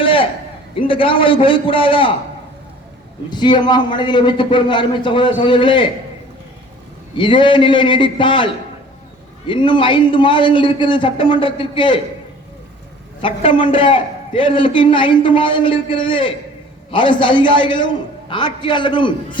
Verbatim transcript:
இந்த கிராமம் போய்க்கூடாதா? நிச்சயமாக மனதிலே வைத்துக் கொள்ளுங்கள் அருமை சகோதர சகோதரர்களே. இதே நிலை நீடித்தால் இன்னும் ஐந்து மாதங்கள் இருக்கிறது சட்டமன்றத்திற்கு. சட்டமன்ற தேர்தலுக்கு இன்னும் ஐந்து மாதங்கள் இருக்கிறது. அரசு அதிகாரிகளும் ஆட்சியாளர்களும்